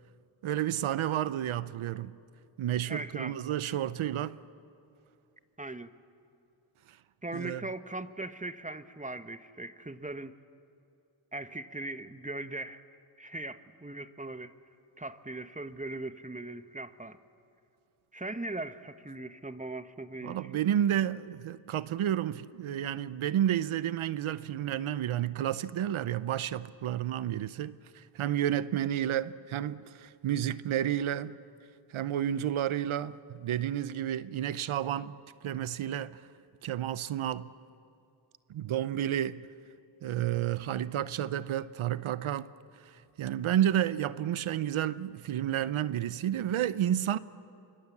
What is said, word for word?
Öyle bir sahne vardı diye hatırlıyorum. Meşhur Evet abi. kırmızı şortuyla. Aynen. Sonra mesela o kampta şey sahnesi vardı işte. Kızların erkekleri gölde şey yap, uyutmaları tatlıyla sonra göle götürmeleri falan falan. Sen neler hatırlıyorsun o babam sınıfıyla Valla ilgili? benim de katılıyorum. E, Yani benim de izlediğim en güzel filmlerinden biri. Hani klasik derler ya, başyapıtlarından birisi. Hem yönetmeniyle hem müzikleriyle hem oyuncularıyla, dediğiniz gibi İnek Şaban tiplemesiyle Kemal Sunal, Dombili, e, Halit Akçatepe, Tarık Akan. Yani bence de yapılmış en güzel filmlerinden birisiydi ve insan